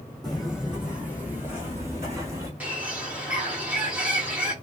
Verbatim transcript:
(no speech)